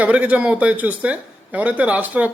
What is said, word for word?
ఎవరికి జమ అవుతాయో చూస్తే ఎవరైతే రాష్ట్ర